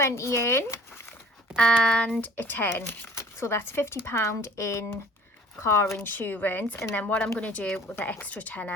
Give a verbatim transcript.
twenty in and a ten. So that's fifty pounds in car insurance. And then what I'm going to do with the extra tenner